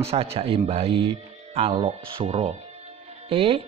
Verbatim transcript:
sajake mbahi Alok Sura. E